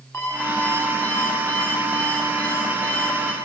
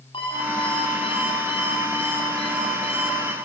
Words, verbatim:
(no speech)